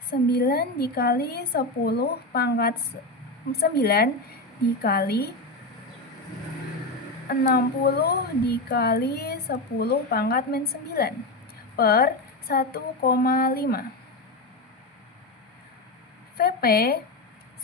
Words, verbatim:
sembilan dikali sepuluh pangkat sembilan dikali enam puluh dikali sepuluh pangkat min sembilan per satu koma lima. V P